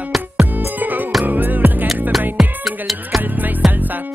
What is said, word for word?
Look out for my next single, it's called my salsa.